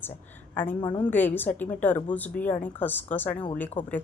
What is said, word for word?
आहे आणि म्हणून ग्रेव्हीसाठी मी टरबूज बी आणि खसखस आणि ओले खोबरे